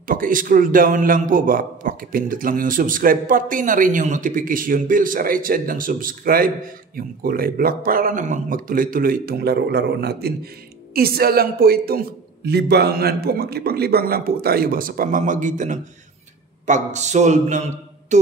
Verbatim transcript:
Paki-scroll down lang po ba, pakipindot lang yung subscribe, pati na rin yung notification bell sa right side ng subscribe, yung kulay black, para namang magtuloy-tuloy itong laro-laro natin. Isa lang po itong libangan po, maglibang-libang lang po tayo ba sa pamamagitan ng pag-solve ng